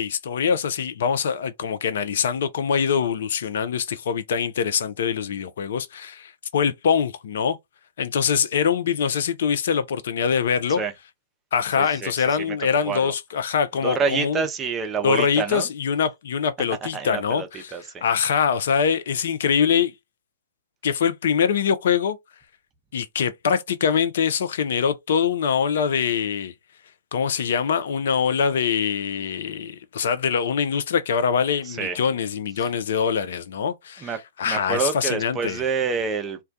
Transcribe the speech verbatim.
historia, o sea, sí, vamos a, a como que analizando cómo ha ido evolucionando este hobby tan interesante de los videojuegos, fue el Pong, ¿no? Entonces era un video, no sé si tuviste la oportunidad de Sí, verlo. sí, Ajá, sí, entonces sí, sí, me eran, tocó eran jugarlo. dos, ajá, Dos como, como un, rayitas y la dos bolita, rayitas ¿no? y una, y una Y pelotita, una ¿no? pelotita, sí. Ajá, o sea, e- es increíble que fue el primer videojuego y que prácticamente eso generó toda una ola de, ¿cómo se llama? Una ola de, o sea, de la- una industria que ahora vale Sí. millones y millones de dólares, ¿no? Me, ac- me Ajá, es acuerdo que después fascinante. del